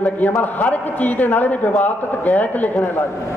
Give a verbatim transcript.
लगी, पर हर एक चीज़ के नाल विवादत गैक लिखने लग गए।